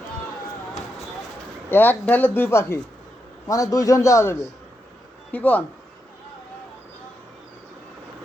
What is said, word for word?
এক ঢালে দুই পাখি, মানে দুইজন যাওয়া যাবে, কি কোন?